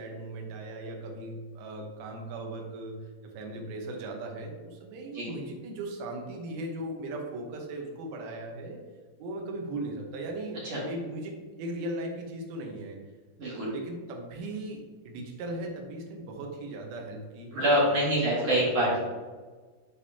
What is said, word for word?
Sad moment आया या कभी अ, काम का वर्क या फैमिली प्रेशर ज़्यादा है, तो उस समय ये जी, म्यूज़िक ने जो शांति दी है, जो मेरा फ़ोकस है उसको बढ़ाया है, वो मैं कभी भूल नहीं सकता। यानी अच्छा, ये म्यूज़िक एक रियल लाइफ़ की चीज़ तो नहीं है, बिल्कुल। लेकिन तब भी डिजिटल है, तब भी इसने बहुत ही ज़्यादा हेल्प की है मतलब अपने ही लाइफ़ का एक पार्ट।